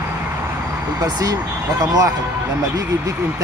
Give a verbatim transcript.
البرسيم رقم واحد لما بيجي يديك